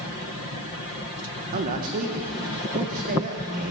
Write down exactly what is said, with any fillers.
And lastly, the coach statement.